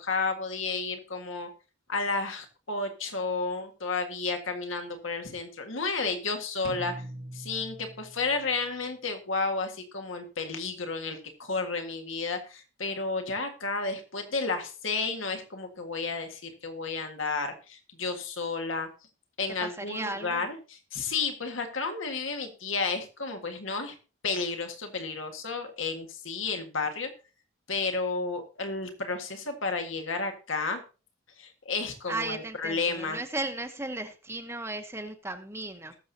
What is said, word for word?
Java podía ir como a las ocho todavía caminando por el centro, nueve yo sola, sin que pues fuera realmente guau, así como el peligro en el que corre mi vida. Pero ya acá, después de las seis, no es como que voy a decir que voy a andar yo sola ¿Te en algún pasaría algo? lugar. Sí, pues acá donde vive mi tía es como, pues no es peligroso, peligroso en sí el barrio, pero el proceso para llegar acá es Ah, como ya el te entendí. No problema. es el, no es el destino, es el camino.